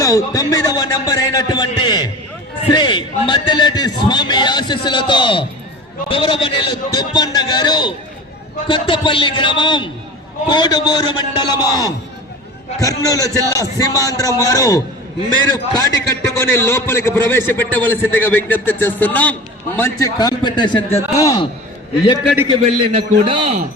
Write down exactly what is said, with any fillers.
తొమ్మిదవ నెంబర్ అయినటువంటి శ్రీ మద్దెలటి స్వామి ఆశీస్సులతో గౌరవనీయులు దుప్పన్న గారు కొత్తపల్లి గ్రామం కోడుమూరు మండలము కర్నూలు జిల్లా సీమాంధ్రం వారు మీరు కాడి కట్టుకొని లోపలికి ప్రవేశపెట్టవలసిందిగా విజ్ఞప్తి చేస్తున్నాం. మంచి కాంపిటీషన్ చేద్దాం. ఎక్కడికి వెళ్ళినా కూడా